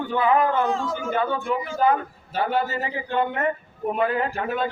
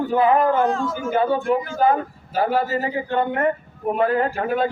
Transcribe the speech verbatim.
और मुस्लिम यादव जो भी साल धरना देने के क्रम में वो मरे हैं, झंड लगे।